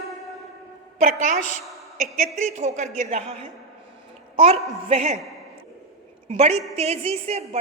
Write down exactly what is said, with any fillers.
प्रकाश एकत्रित होकर गिर रहा है और वह बड़ी तेजी से